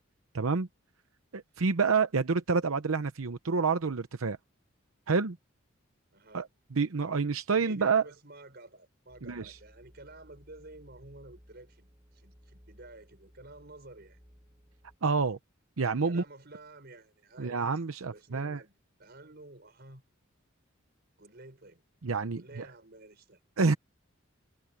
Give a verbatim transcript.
تمام. في بقى يعني دول الثلاث ابعاد اللي احنا فيهم، الطول والعرض والارتفاع. حلو. أه، اها. بي- اينشتاين دقيقة بقى. بس ما قاطعك ما قاطعك، ماشي. يعني كلامك ده زي ما هو انا قلت لك في في في البداية كده كلام نظري يعني. اه يعني مو مو كلام افلام يعني يا عم عادي. مش بس افلام. لما لانه اها. قول لي طيب. قول يعني لي يا عم اينشتاين.